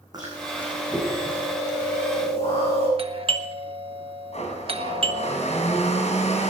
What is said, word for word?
(no speech)